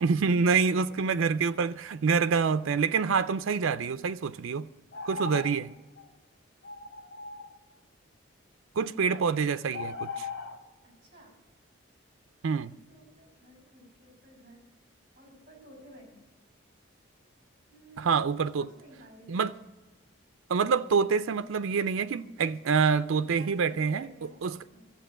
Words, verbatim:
नहीं, उसके में घर के ऊपर घर कहाँ होते हैं, लेकिन हाँ तुम सही जा रही हो, सही सोच रही हो। कुछ उधर ही है। कुछ पेड़ पौधे जैसा ही है कुछ। अच्छा। हम्म। घर के नीचे ऊपर घर और ऊपर तोते बैठे हैं। हाँ हम्म, ऊपर तो कुछ नहीं खा रहे मत तोते। मतलब तोते से मतलब ये नहीं है कि एक, अ, तोते ही बैठे हैं उ- उस